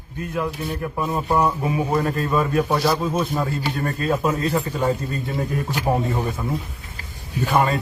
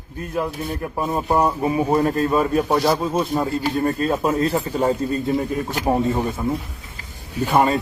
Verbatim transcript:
ਜੀ ਜਦ ਜਿਵੇਂ ਕਿ ਆਪਾਂ ਨੂੰ ਆਪਾਂ ਗੁੰਮ ਹੋਏ ਨੇ ਕਈ ਵਾਰ ਵੀ ਆਪਾਂ ਜਾਂ ਕੋਈ ਹੋਸ਼ ਨਾ ਰਹੀ ਵੀ ਜਿਵੇਂ ਕਿ ਆਪਾਂ ਇਹ ਸ਼ੱਕ ਚਲਾਈ ਸੀ ਵੀ ਜਿਵੇਂ ਕਿ ਇਹ ਕੁਝ ਪਾਉਂਦੀ ਹੋਵੇ ਸਾਨੂੰ ਦਿਖਾਣੇ